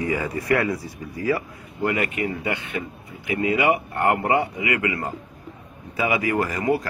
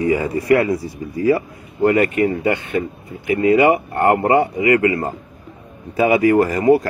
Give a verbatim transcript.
هي هذه فعلا زيت بلديه، ولكن داخل في القنينه عامره غير بالماء. انت غادي يوهموك